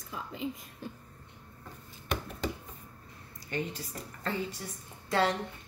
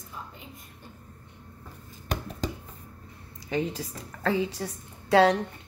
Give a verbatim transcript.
hopping. Are you just, are you just done?